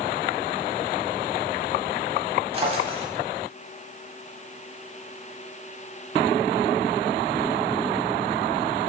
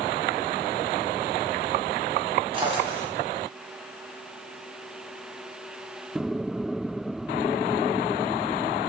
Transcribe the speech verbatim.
(no speech)